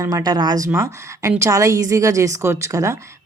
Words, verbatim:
అనమాట రాజ్మా. అండ్ చాలా ఈజీగా చేసుకోవచ్చు కదా.